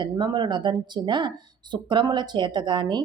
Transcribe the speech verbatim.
జన్మములు నొదంచిన శుక్రముల చేత గాని